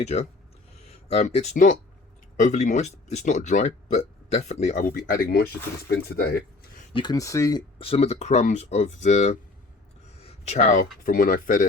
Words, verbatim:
Um, it's not overly moist, it's not dry, but definitely I will be adding moisture to this bin today. You can see some of the crumbs of the chow from when I fed it